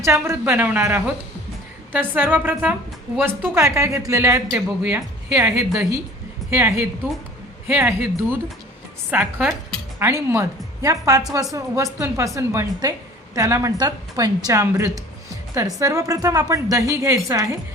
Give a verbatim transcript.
पंचामृत बनवणार आहोत। तर सर्वप्रथम वस्तू काय काय घेतलेल्या आहेत ते बघूया। हे आहे दही, हे आहे तूप, हे आहे दूध, साखर आणि मध। या पाच वस्तू वस्तूंपासून बनते, त्याला म्हणतात पंचामृत। तर सर्वप्रथम आपण दही घ्यायचं आहे।